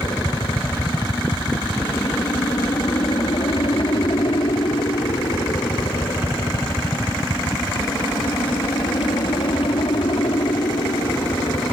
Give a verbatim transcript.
(no speech)